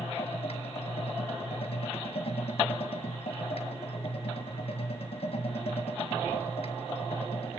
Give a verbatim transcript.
(no speech)